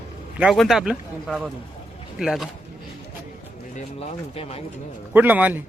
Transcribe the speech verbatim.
गाव कोणतं आपलं? पिंपळामधून. कुठलं आता मीडियमला अजून काय मागितलं नाही. कुठला माल आहे?